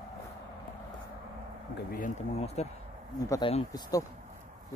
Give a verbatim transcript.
Gabihan ito mga master. May pa tayong pisto.